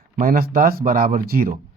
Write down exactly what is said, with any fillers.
Minus दस बराबर zero.